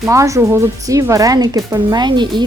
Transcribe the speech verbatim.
Смажу голубці, вареники, пельмені і